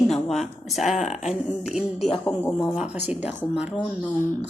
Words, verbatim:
Nawa sa uh, hindi, hindi ako gumawa kasi hindi ako marunong.